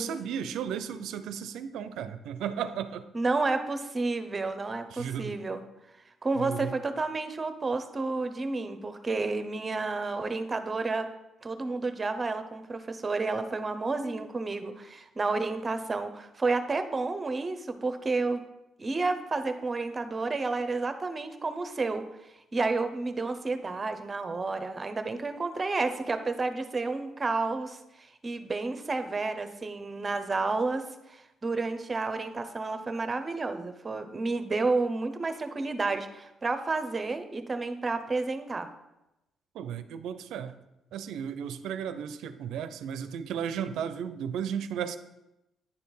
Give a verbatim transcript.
sabia. Deixa eu ler seu, seu T C C então, cara. Não é possível, não é possível. Com você foi totalmente o oposto de mim, porque minha orientadora, todo mundo odiava ela como professora e ela foi um amorzinho comigo na orientação. Foi até bom isso, porque eu ia fazer com orientadora e ela era exatamente como o seu. E aí eu me deu ansiedade na hora. Ainda bem que eu encontrei essa, que apesar de ser um caos e bem severa assim nas aulas, durante a orientação ela foi maravilhosa. Foi, me deu muito mais tranquilidade para fazer e também para apresentar. Pô, velho, eu boto fé. Assim, eu, eu super agradeço aqui a conversa, mas eu tenho que ir lá jantar, viu? Depois a gente conversa.